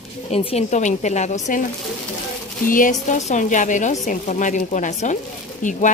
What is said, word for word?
en ciento veinte la docena. Y estos son llaveros en forma de un corazón, igual